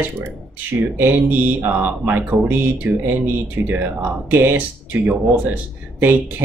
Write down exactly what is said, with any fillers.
to any uh, my colleague, to any to the uh, guest, to your office, they can